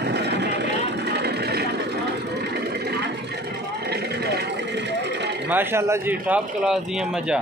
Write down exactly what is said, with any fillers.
माशाल्लाह जी top class दी मजा।